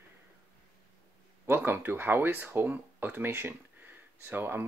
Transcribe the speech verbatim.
Welcome to Howie's Home Automation. So I'm